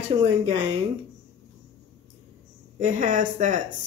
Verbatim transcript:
To Win gang. It has that